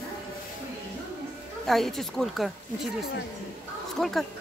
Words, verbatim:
А эти сколько? Интересно. Сколько?